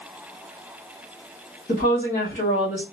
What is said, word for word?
Supposing, after all, this